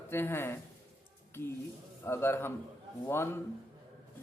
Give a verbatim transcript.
हैं कि अगर हम वन